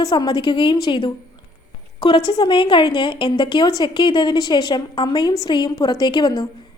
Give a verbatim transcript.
സമ്മതിക്കുകയും ചെയ്തു. കുറച്ചു സമയം കഴിഞ്ഞ് എന്തൊക്കെയോ ചെക്ക് ചെയ്തതിന് ശേഷം അമ്മയും ശ്രീയും പുറത്തേക്ക് വന്നു.